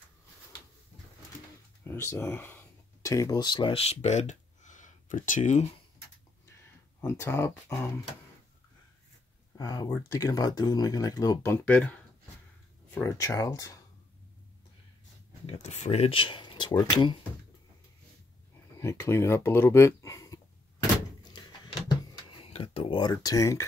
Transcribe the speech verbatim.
There's a table slash bed for two. On top, um, uh, we're thinking about doing like, like a little bunk bed for a child. Got the fridge, it's working. I clean it up a little bit. Got the water tank.